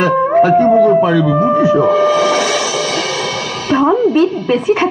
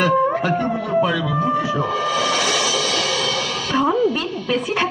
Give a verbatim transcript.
থাকিবগৈ পাৰিবি বুজিছ। ধন বিধ বেছি